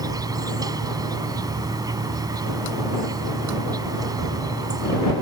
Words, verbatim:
(no speech)